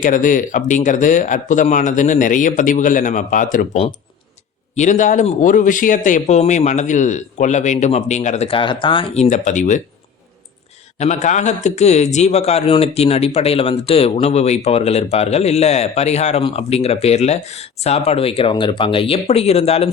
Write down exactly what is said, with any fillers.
இருக்கிறது அப்படிங்கிறது அற்புதமானதுன்னு நிறைய பதிவுகளில் நம்ம பார்த்துருப்போம். இருந்தாலும் ஒரு விஷயத்தை எப்போவுமே மனதில் கொள்ள வேண்டும் அப்படிங்கிறதுக்காகத்தான் இந்த பதிவு. நம்ம காகத்துக்கு ஜீவகாருண்யத்தின் அடிப்படையில் வந்துட்டு உணவு வைப்பவர்கள் இருப்பார்கள், இல்லை பரிகாரம் அப்படிங்கிற பேரில் சாப்பாடு வைக்கிறவங்க இருப்பாங்க. எப்படி இருந்தாலும்